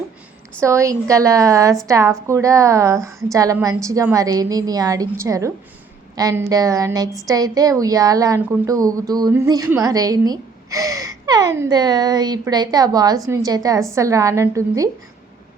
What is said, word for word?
So ఇంకా staff కూడా చాలా మంచిగా మా రేణిని ఆడించారు. అండ్ నెక్స్ట్ అయితే ఉయ్యాల అనుకుంటూ ఊగుతూ ఉంది మా రేణి. అండ్ ఇప్పుడైతే ఆ బాల్స్ నుంచి అయితే అస్సలు రానంటుంది.